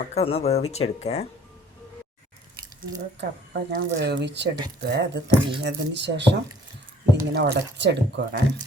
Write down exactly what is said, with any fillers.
കപ്പ ഒന്ന് വേവിച്ചെടുക്കുക. കപ്പ ഞാൻ വേവിച്ചെടുക്കുക. അത് തണിഞ്ഞതിന് ശേഷം ഇങ്ങനെ ഉടച്ചെടുക്കുകയാണ്.